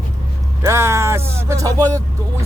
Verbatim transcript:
야, 씨발 저번에